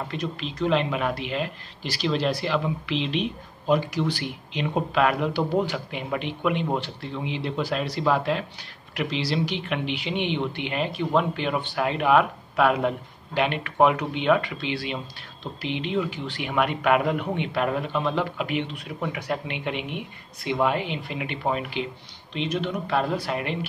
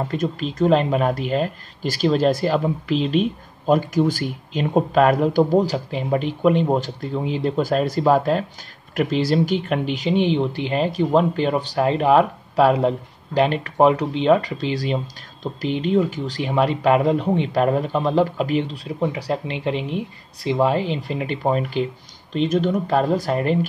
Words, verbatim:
यहाँ पे जो पी क्यू लाइन बना दी है, जिसकी वजह से अब हम पी डी और क्यू सी इनको पैरेलल तो बोल सकते हैं बट इक्वल नहीं बोल सकते, क्योंकि ये देखो साइड सी बात है, ट्रेपेजियम की कंडीशन यही होती है कि one pair of side are parallel then it call to be a trapezium. तो पी डी और क्यू सी हमारी पैरेलल होंगी। पैरेलल का मतलब कभी एक दूसरे को इंटरसेक्ट नहीं करेंगी सिवाय इन्फिनिटी पॉइंट के। तो ये जो दोनों पैरेलल साइड है